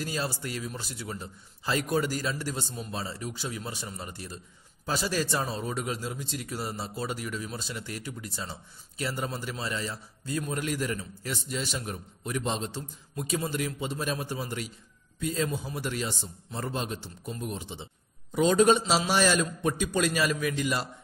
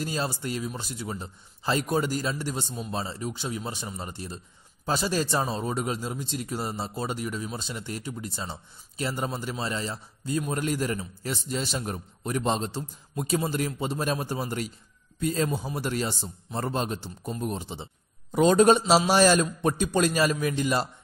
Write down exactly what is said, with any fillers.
ദയനീയാവസ്ഥയെ വിമർശിച്ചുകൊണ്ട് ഹൈക്കോടതി രണ്ട് ദിവസം മുമ്പാണ് രൂക്ഷ വിമർശനം നടത്തിയത്. പശ തേച്ചാണോ റോഡുകൾ നിർമ്മിച്ചിരിക്കുന്നതെന്ന കോടതിയുടെ വിമർശനത്തെ ഏറ്റുപിടിച്ചാണ് കേന്ദ്രമന്ത്രിമാരായ വി മുരളീധരനും എസ് ജയശങ്കറും ഒരു ഭാഗത്തും മുഖ്യമന്ത്രിയും പൊതുമരാമത്ത് മന്ത്രി പി എ മുഹമ്മദ് റിയാസും മറുഭാഗത്തും കൊമ്പുകോർത്തത്. റോഡുകൾ നന്നായാലും പൊട്ടിപ്പൊളിഞ്ഞാലും വേണ്ടില്ല,